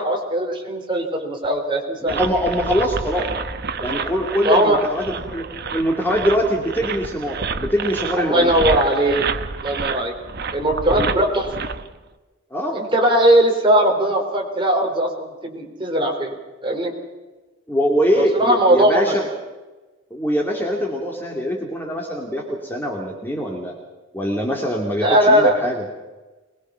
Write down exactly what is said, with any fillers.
خلاص كده عشرين سنه اللي فاتوا بس او ثلاثين سنه هم هم خلصوا خلاص يعني كل كل المنتخبات المنتخبات دلوقتي بتجني ثمار بتجني ثمار. الله ينور عليك الله ينور عليك. المنتخبات كلها بتحصل. اه انت بقى ايه لسه ربنا يوفقك تلاقي ارض اصلا تزرع فيها فاهمني؟ وايه يا باشا ويا باشا يا ريت الموضوع سهل. يا ريت البونه ده مثلا بياخد سنه ولا اتنين ولا ولا مثلا ما بياخدش منك حاجه.